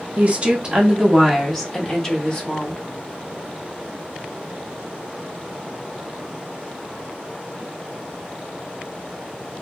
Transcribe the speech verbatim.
He stooped under the wires and entered the swamp.